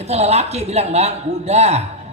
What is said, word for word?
Kita lelaki bilang, bang, udah